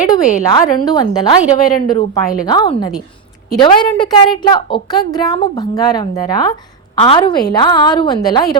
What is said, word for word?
ఏడు వేల రెండు వందల ఇరవై రెండు రూపాయలుగా ఉన్నది. ఇరవై రెండు క్యారెట్ల ఒక్క గ్రాము బంగారం ధర ఆరు వేల ఆరు వందల ఇరవై